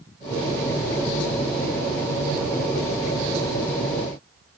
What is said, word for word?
(no speech)